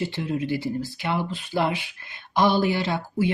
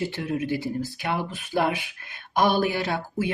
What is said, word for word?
terörü dediğimiz kabuslar, ağlayarak uyan